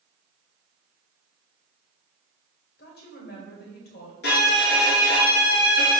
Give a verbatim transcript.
Don't you remember that you told